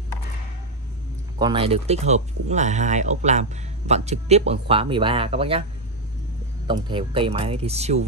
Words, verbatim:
Con này được tích hợp cũng là hai ốc lam vặn trực tiếp bằng khóa mười ba các bác nhá. Tổng thể cây máy thì siêu